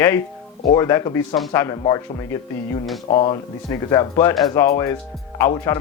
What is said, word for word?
eighth, or that could be sometime in March when we get the unions on the sneaker tab. But as always, I will try to